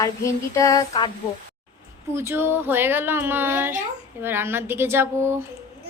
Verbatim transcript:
আর ভেন্ডিটা কাটবো। পুজো হয়ে গেল আমার, এবার রান্নার দিকে যাব।